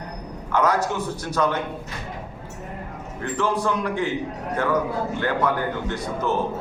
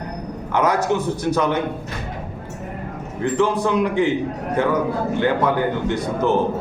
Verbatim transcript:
అరాచకం సృష్టించాలి, విధ్వంసానికి తెర లేపాలి అనే ఉద్దేశంతో